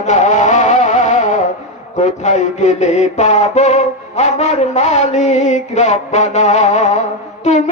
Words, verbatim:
কোথায় গেলে পাবো আমার মালিক রব্বানা। তুমি